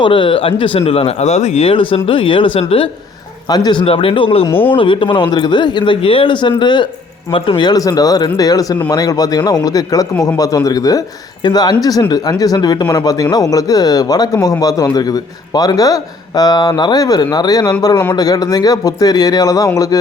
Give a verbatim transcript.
ஒரு அஞ்சு சென்ட் தானே, அதாவது ஏழு சென்ட் ஏழு சென்ட் அஞ்சு சென்ட் அப்படின்ட்டு உங்களுக்கு மூணு வீட்டு மனை வந்திருக்குது. இந்த ஏழு சென்ட் மற்றும் ஏழு சென்ட், அதாவது ரெண்டு ஏழு சென்ட் மனைகள் பார்த்திங்கன்னா உங்களுக்கு கிழக்கு முகம் பார்த்து வந்திருக்குது. இந்த அஞ்சு சென்ட் அஞ்சு சென்ட் வீட்டு மனை பார்த்திங்கன்னா உங்களுக்கு வடக்கு முகம் பார்த்து வந்திருக்குது. பாருங்கள், நிறைய பேர் நிறைய நண்பர்கள் நம்மகிட்ட கேட்டிருந்தீங்க, புத்தேரி ஏரியாவில் தான் உங்களுக்கு